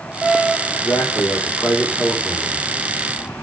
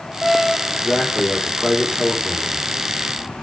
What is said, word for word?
Exactly like a private telephone.